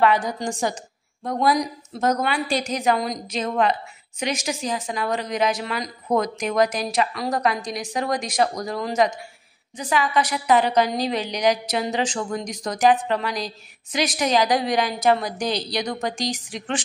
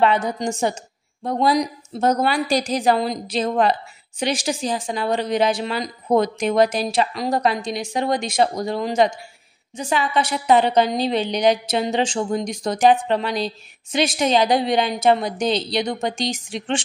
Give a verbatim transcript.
बाधत नसत. भगवान भगवान तेथे जाऊन जेव्हा श्रेष्ठ सिंहासनावर विराजमान होत तेव्हा त्यांच्या अंगकांतीने सर्व दिशा उजळून जात. जसा आकाशात तारकांनी वेढलेला चंद्र शोभून दिसतो त्याचप्रमाणे श्रेष्ठ यादववीरांच्या मध्ये यदुपती श्रीकृष्ण